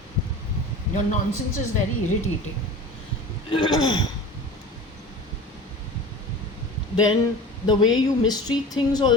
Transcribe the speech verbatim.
Your nonsense is very irritating. Then the way you mistreat things also